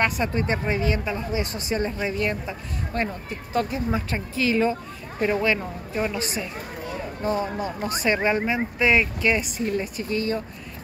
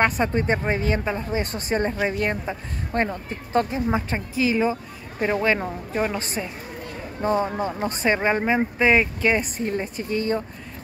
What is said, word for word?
pasa, Twitter revienta, las redes sociales revientan. Bueno, TikTok es más tranquilo, pero bueno, yo no sé. No, no, no sé realmente qué decirles, chiquillos.